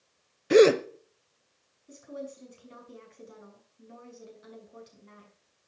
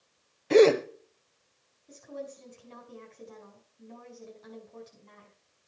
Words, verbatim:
This coincidence cannot be accidental, nor is it an unimportant matter.